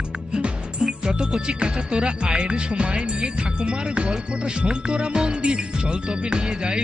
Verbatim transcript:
যত কচি কাঁচা তোরা আয়ের সময় নিয়ে ঠাকুমার গল্পটা শোন তোরা মন দিয়ে। চল তবে নিয়ে যাই